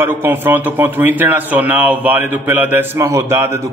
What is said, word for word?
para o confronto contra o Internacional, válido pela décima rodada do